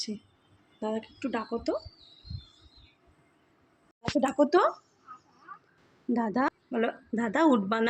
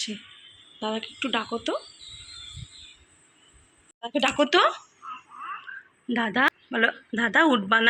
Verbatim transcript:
দাদাকে একটু ডাকো তো, দাদাকে ডাকো তো। দাদা বলো, দাদা উঠবা না?